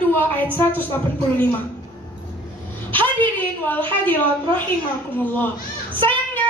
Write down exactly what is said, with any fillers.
dua ayat seratus delapan puluh lima. Hadirin wal hadirat rahimakumullah. Sayangnya